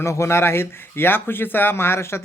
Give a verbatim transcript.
होणार आहेत. या खुशीचा महाराष्ट्रात